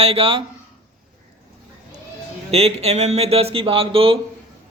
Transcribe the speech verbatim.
आएगा, एक M M में दस की भाग दो